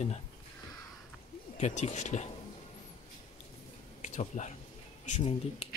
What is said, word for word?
Tegishli kitoblar, shuningdek